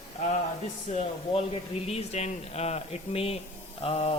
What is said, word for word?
uh, this uh, ball get released, and uh, it may uh,